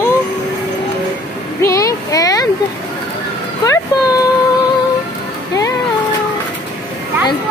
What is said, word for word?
pink and purple. Yeah. That's and